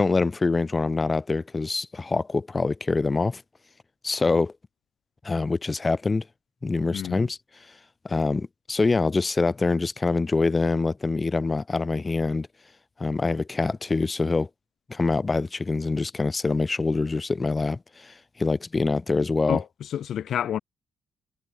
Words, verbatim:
don't let them free range when I'm not out there because a hawk will probably carry them off. So, uh, which has happened numerous mm-hmm. times. Um, so yeah, I'll just sit out there and just kind of enjoy them, let them eat out of my, out of my hand. Um, I have a cat too, so he'll come out by the chickens and just kind of sit on my shoulders or sit in my lap. He likes being out there as well. Oh, so, so the cat won't